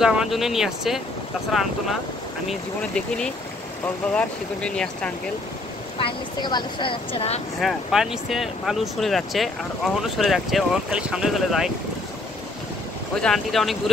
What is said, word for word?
আমার জন্য নিয়ে আসছে, তাছাড়া আনতো না, আমি জীবনে দেখিনি কক্সবাজার, সেজন্য নিয়ে আসছে আঙ্কেল। পায়ের নিচ থেকে বালু সরে যাচ্ছে না? হ্যাঁ, পায়ের নিচ থেকে বালু সরে যাচ্ছে, আর অহনও সরে যাচ্ছে, অহন খালি সামনে চলে যায়। ওই যে আন্টিটা অনেক দূরে